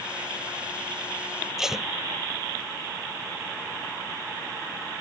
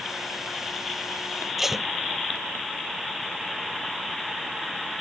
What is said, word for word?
(no speech)